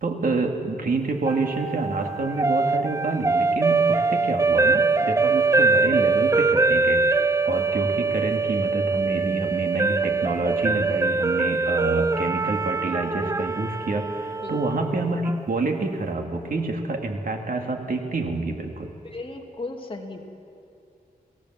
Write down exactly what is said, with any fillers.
तो अ, green revolution से अनाज तो हमने बहुत सारे उगा लिए, लेकिन उससे क्या हुआ ना, जब हम उसको बड़े लेवल पे करने गए, औद्योगिकरण की मदद हमने ली, हमने नई टेक्नोलॉजी लगाई, हमने अ, केमिकल फर्टिलाइजर्स का यूज़ किया, तो हुँ। वहाँ पे हमारी क्वालिटी खराब हो गई, जिसका इम्पैक्ट आज आप देखती होंगी बिल्कुल। बिल्कुल सही।